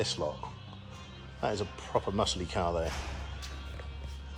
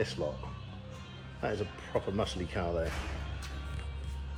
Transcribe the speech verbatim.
This lot. That is a proper muscly car there.